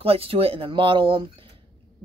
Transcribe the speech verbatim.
lights to it and then model them.